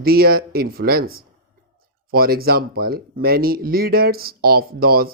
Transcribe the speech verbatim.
their influence. For example, many leaders of those